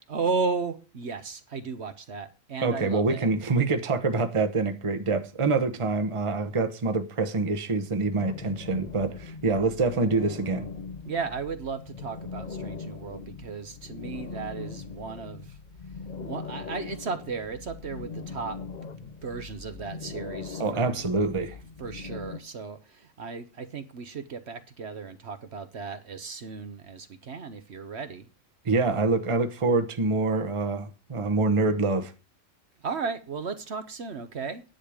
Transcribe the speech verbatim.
Oh, yes, I do watch that, and I Okay, well, love we it. can we can talk about that then at great depth another time. Uh, I've got some other pressing issues that need my attention, but yeah, let's definitely do this again. Yeah, I would love to talk about Strange New World because to me that is one of one. I, I, it's up there. It's up there with the top versions of that series, Oh, uh, absolutely. for sure. So I I think we should get back together and talk about that as soon as we can if you're ready. Yeah, I look I look forward to more uh, uh more nerd love. All right. Well, let's talk soon. Okay.